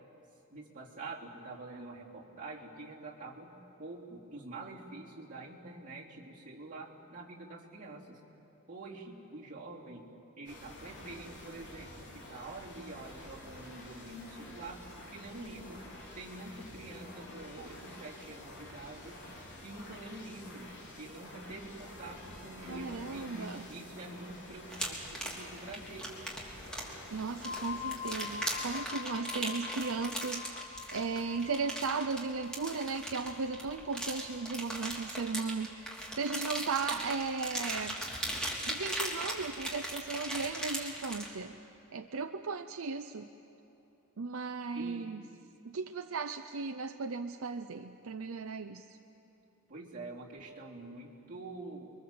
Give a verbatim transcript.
Mês passado, eu estava lendo uma reportagem que retratava um pouco dos malefícios da internet e do celular na vida das crianças. Hoje, o jovem, ele está preferindo, por exemplo, ficar horas e horas jogando um joguinho no celular que ler um livro. Tem muita criança com oito, sete anos de idade que nunca lê um livro, que nunca teve contato com o livro. Isso é muito preocupante no Brasil. Nossa, com certeza. Como que nós temos crianças é, interessadas em leitura, né, que é uma coisa tão importante no desenvolvimento do ser humano. Se a gente não está é, incentivando com que as pessoas leiam desde a infância. É preocupante isso. Mas o que, que você acha que nós podemos fazer para melhorar isso? Pois é, é uma questão muito